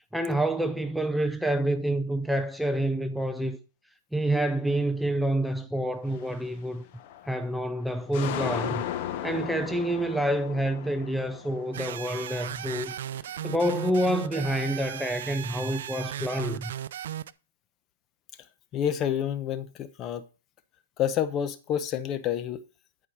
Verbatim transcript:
and how the people risked everything to capture him because if he had been killed on the spot, nobody would have known the full plan. And catching him alive helped India show the world the truth about who was behind the attack and how it was planned. Yes, I remember when uh, Kasab was questioned later. He,